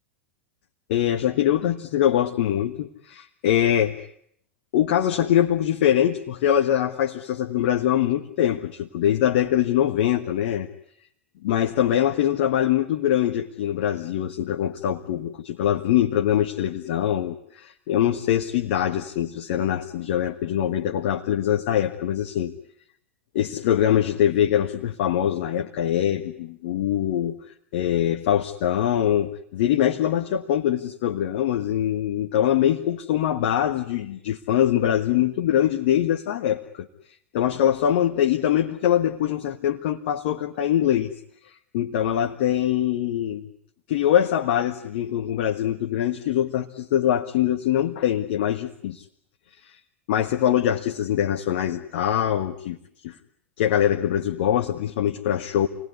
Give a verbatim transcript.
É, a Shakira é outra artista que eu gosto muito. É, o caso da Shakira é um pouco diferente, porque ela já faz sucesso aqui no Brasil há muito tempo, tipo, desde a década de noventa, né? Mas também ela fez um trabalho muito grande aqui no Brasil, assim, para conquistar o público. Tipo, ela vinha em programas de televisão. Eu não sei a sua idade, assim, se você era nascido já na época de noventa e acompanhava televisão nessa época, mas assim, esses programas de T V que eram super famosos na época, Hebe, Gugu, é, Faustão, vira e mexe ela batia ponta nesses programas, e, então ela meio que conquistou uma base de, de fãs no Brasil muito grande desde essa época. Então acho que ela só mantém, e também porque ela depois de um certo tempo can- passou a cantar em inglês. Então ela tem criou essa base, esse vínculo com o Brasil muito grande que os outros artistas latinos assim não têm, que é mais difícil. Mas você falou de artistas internacionais e tal, que, que, que a galera aqui do Brasil gosta, principalmente para show.